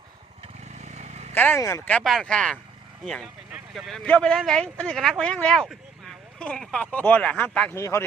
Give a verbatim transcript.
กำลังกลับบ้านค่ะอย่างเกี่ยวไปได้ไหนตอนนี้ก็นักไปยังแล้วบอลอะห้ามตักหีเขาดิ